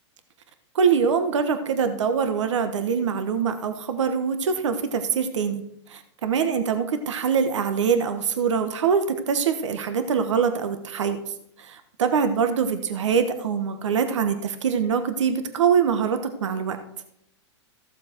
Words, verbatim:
كل يوم جرب كده تدور ورا دليل معلومة أو خبر وتشوف لو في تفسير تاني. كمان انت ممكن تحلل إعلان أو صورة وتحاول تكتشف الحاجات الغلط أو التحيز. تابع برضو فيديوهات أو مقالات عن التفكير النقدي بتقوي مهاراتك مع الوقت.